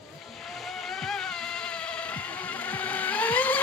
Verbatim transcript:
(no speech)